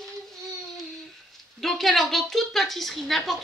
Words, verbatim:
Donc alors, dans toute pâtisserie, n'importe